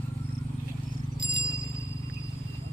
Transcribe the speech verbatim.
(no speech)